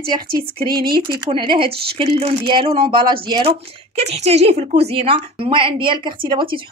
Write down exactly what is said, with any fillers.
اختي تكريني تيكون على هذا الشكل، اللون ديالو لومبالاج ديالو كتحتاجيه في الكوزينه. الماعن ديالك اختي الا بغيتي